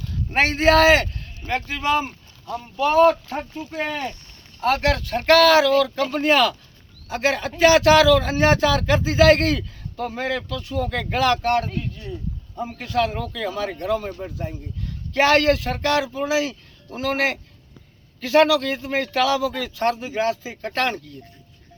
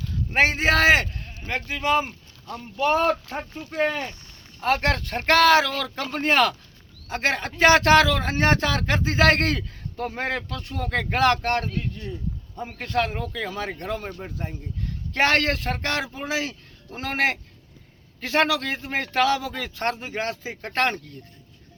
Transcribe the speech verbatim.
नहीं दिया है। मैक्सिमम हम बहुत थक चुके हैं। अगर सरकार और कंपनियां अगर अत्याचार और अन्याचार करती जाएगी तो मेरे पशुओं के गला काट दीजिए, हम किसान रोके हमारे घरों में बैठ जाएंगे। क्या ये सरकार पूर्ण ही उन्होंने किसानों के हित में इस तालाबों के सार्वजनिक रास्ते कटान किए थे।